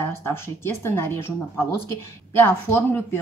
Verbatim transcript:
Оставшее тесто нарежу на полоски и оформлю пюре.